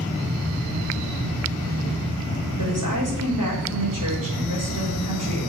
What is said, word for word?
But his eyes came back from the church and rested on the country